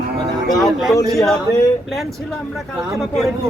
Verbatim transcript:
plan ছিল আমরা কালকে বা পরের দিন